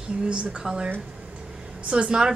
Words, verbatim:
use the color. So it's not a